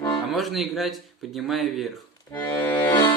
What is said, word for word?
А можно играть, поднимая вверх.